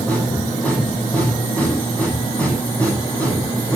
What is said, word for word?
(no speech)